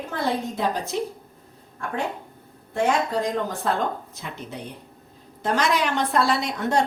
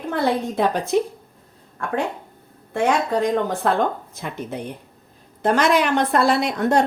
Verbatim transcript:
માં લઈ લીધા પછી આપણે તૈયાર કરેલો મસાલો છાંટી દઈએ. તમારે આ મસાલાને અંદર